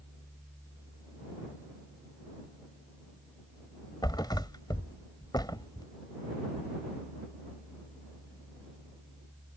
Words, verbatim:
(no speech)